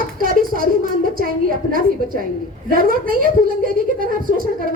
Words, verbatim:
आपका भी स्वाभिमान बचाएंगी, अपना भी बचाएंगी। जरूरत नहीं है फूलन देवी की तरह आप शोषण करवा